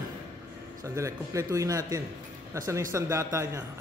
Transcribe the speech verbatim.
Sandali, kumpletuhin natin. Nasaan yung sandata niya?